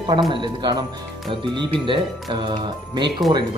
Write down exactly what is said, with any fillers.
പടം നല്ലത് കാരണം ദിലീപിൻ്റെ മേക്ക് ഓവർ